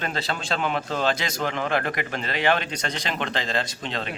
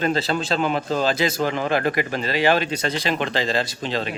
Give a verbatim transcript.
ಶಂಭು ಶರ್ಮಾ ಮತ್ತು ಅಜಯ್ ಸುವರ್ಣ ಅವರು ಅಡ್ವೊಕೇಟ್ ಬಂದಿದ್ದಾರೆ. ಯಾವ ರೀತಿ ಸಜೆಷನ್ ಕೊಡ್ತಾ ಇದ್ದಾರೆ ಹರ್ಷಿ ಪೂಂಜಾ ಅವರಿಗೆ?